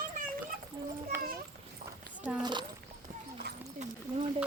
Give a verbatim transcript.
star